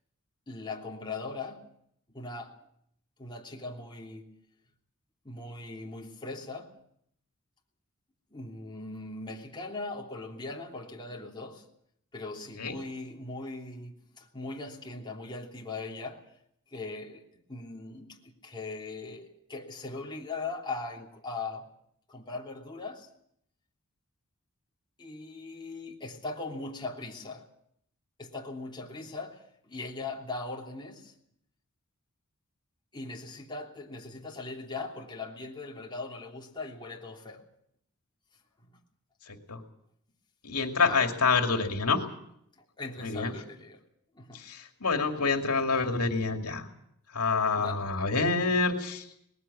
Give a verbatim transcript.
La compradora, una, una chica muy, muy, muy fresa, mm, mexicana o colombiana, cualquiera de los dos, pero sí Ok. muy, muy, muy asquienta, muy altiva ella, que, mm, que, que se ve obligada a, a comprar verduras y está con mucha prisa. Está con mucha prisa y ella da órdenes y necesita, necesita salir ya porque el ambiente del mercado no le gusta y huele todo feo. Perfecto. Y entra a esta verdulería, ¿no? Entre Muy esa bien. verdulería. Bueno, voy a entrar a la verdulería ya. A Dale. ver.